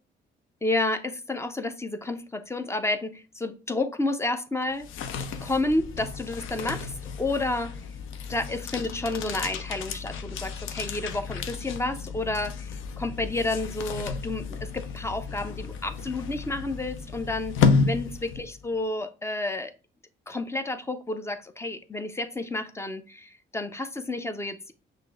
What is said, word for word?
Ja, ist es dann auch so, dass diese Konzentrationsarbeiten so Druck muss erst mal kommen, dass du das dann machst? Oder da es findet schon so 'ne Einteilung statt, wo du sagst: „Okay, jede Woche 'n bisschen was“, oder kommt bei dir dann so du es gibt paar Aufgaben, die du absolut nicht machen willst und dann, wenn's wirklich so, äh, d kompletter Druck, wo du sagst: „Okay, wenn ich's jetzt nicht mache, dann dann passt es nicht.“ Also, jetzt